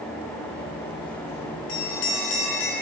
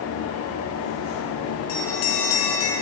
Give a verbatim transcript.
(no speech)